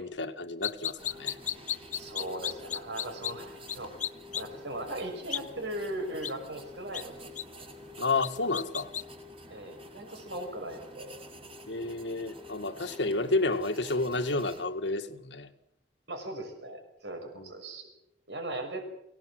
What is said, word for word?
みたいな感じになってきますからね。そうですね、なかなかそうですよ。でもなんかいちねんやってる学校も少ないので。ああ、そうなんですか。えー、意外とそんな多くないので。えー、あまあ確かに言われてみれば毎年同じような顔ぶれですもんね。まあそうですね。ずっとことですし。やるのやって